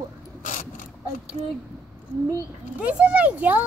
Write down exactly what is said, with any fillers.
A good meat. This is a yellow.